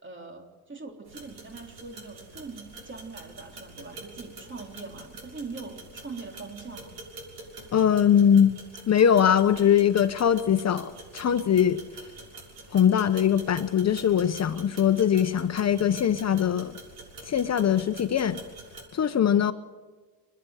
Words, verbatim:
呃，就是我记得你刚才说你有个更将来的打算，对吧？就自己创业嘛。但是你有创业的方向吗？嗯，没有啊，我只是一个超级小、超级宏大的一个版图，就是我想说自己想开一个线下的线下的实体店，做什么呢？